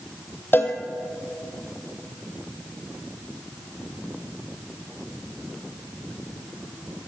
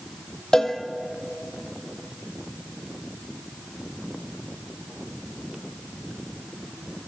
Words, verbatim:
(no speech)